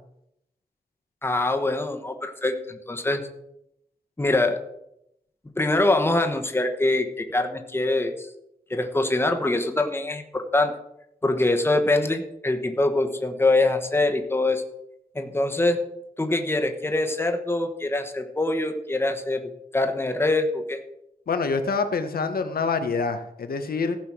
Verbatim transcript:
Ah, bueno, no, perfecto. Entonces, mira, primero vamos a denunciar qué, qué carnes quieres, quieres cocinar, porque eso también es importante, porque eso depende del tipo de cocción que vayas a hacer y todo eso. Entonces, ¿tú qué quieres? ¿Quieres cerdo? ¿Quieres hacer pollo? ¿Quieres hacer carne de res o qué? Bueno, yo estaba pensando en una variedad, es decir,